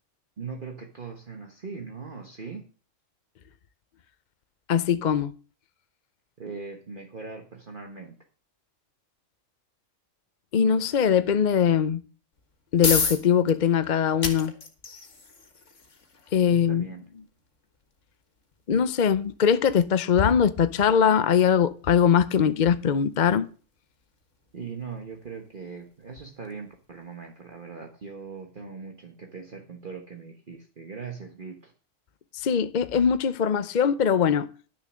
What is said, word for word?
No creo que todos sean así, ¿no? ¿O sí? Así como. Eh, mejorar personalmente. Y no sé, depende de- del objetivo que tenga cada uno. Está Eh, bien. no sé, ¿crees que te está ayudando esta charla? ¿Hay algo, algo más que me quieras preguntar? Y no, yo creo que eso está bien por, por el momento, la verdad. Yo tengo mucho en qué pensar con todo lo que me dijiste. Gracias, Vicky. Sí, e- es mucha información, pero bueno,